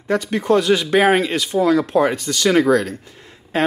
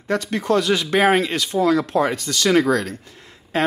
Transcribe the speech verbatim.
That's because this bearing is falling apart. It's disintegrating.